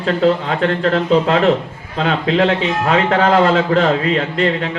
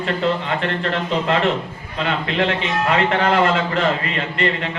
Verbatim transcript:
ఆచరించడంతో పాటు మన పిల్లలకి భావితరాల వాళ్ళకు కూడా ఇవి అందే విధంగా